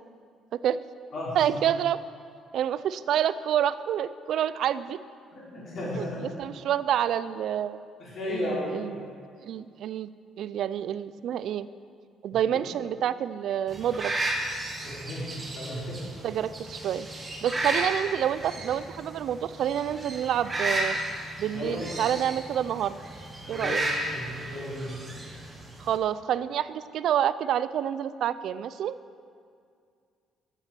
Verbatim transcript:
فكان كيضرب يعني ما فيش طايلة الكورة الكورة بتعدي لسه مش واخدة على ال ال تخيل ال ال ال ال يعني ال اسمها إيه الdimension بتاعة ال المضرب. محتاجة أركّز شوية، بس خلّينا ننزل لو أنت لو أنت حابب الموضوع خلّينا ننزل نلعب بالليل، تعالَ نعمل كده النهارده، إيه رأيك؟ خلاص خلّيني أحجز كده وأأكد عليك هننزل الساعة كام، ماشي؟